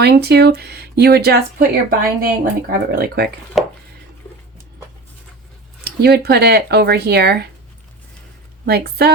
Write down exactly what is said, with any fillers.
going to, you would just put your binding, let me grab it really quick. You would put it over here like so.